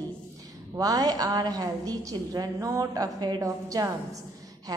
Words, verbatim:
Why are healthy children not afraid of germs?